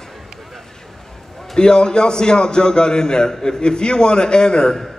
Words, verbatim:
Y'all, y'all see how Joe got in there. If, if you want to enter